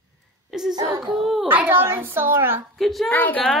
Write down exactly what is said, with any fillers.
This is so cool. I don't know Sora. Good job, guys.